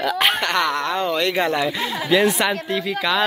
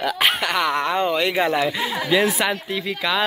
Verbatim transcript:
Oígala, bien santificada.